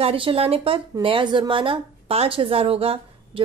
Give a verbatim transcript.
गाड़ी चलाने पर नया जुर्माना पाँच हजार होगा।